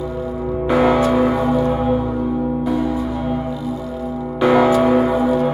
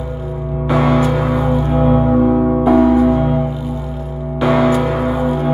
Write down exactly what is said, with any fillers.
(no speech)